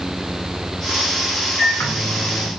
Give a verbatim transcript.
(no speech)